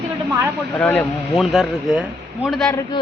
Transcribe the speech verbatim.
மழை போட்டு பரவாயில்ல. மூணு தார் இருக்கு மூணு தார் இருக்கு